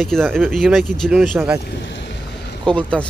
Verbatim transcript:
yigirma ikkinchi yil o'n uchdan qaytdim. Kobaltdan